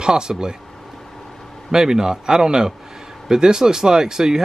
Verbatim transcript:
Possibly. Maybe not. I don't know. But this looks like, so you